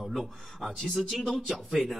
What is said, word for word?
漏啊。其实京东缴费呢，